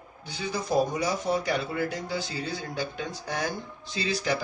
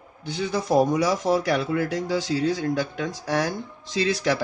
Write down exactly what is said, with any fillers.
This is the formula for calculating the series inductance and series capacitance.